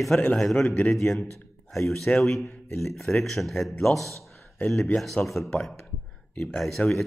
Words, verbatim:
فرق الهيدروليك جريدينت هيساوي الفريكشن هيد لوس اللي بيحصل في البايب، يبقى هيساوي